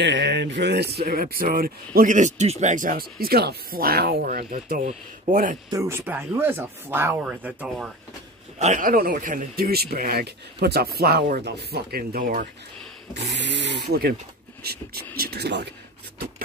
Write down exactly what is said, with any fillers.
And for this episode, look at this douchebag's house. He's got a flower at the door. What a douchebag. Who has a flower at the door? I, I don't know what kind of douchebag puts a flower at the fucking door. Look at him. Shit, shit, shit, there's a bug.